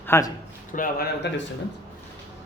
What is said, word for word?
हाँ जी, थोड़ा आवाज़ आता है डिस्टर्बेंस।